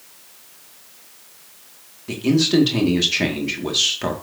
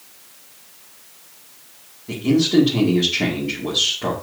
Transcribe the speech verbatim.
The instantaneous change was stark.